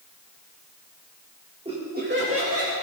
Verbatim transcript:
(no speech)